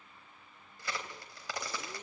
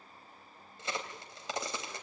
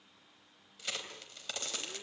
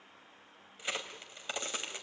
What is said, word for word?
(no speech)